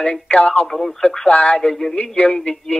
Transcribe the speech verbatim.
Lên ca học rung sắc xa để giữ lý dân để